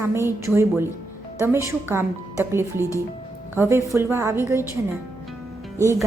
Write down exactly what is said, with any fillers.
સામે જોઈ બોલી, તમે શું કામ તકલીફ લીધી? હવે ફૂલવા આવી ગઈ છે ને? એ